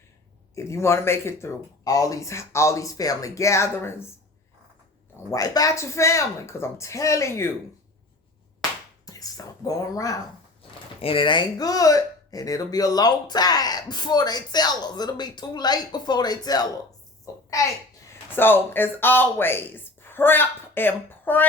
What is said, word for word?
If you want to make it through all these all these family gatherings, don't wipe out your family, because I'm telling you, it's something going around. And it ain't good. And it'll be a long time before they tell us. It'll be too late before they tell us. Okay? So, as always, prep and pray.